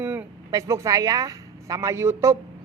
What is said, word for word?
Facebook saya sama YouTube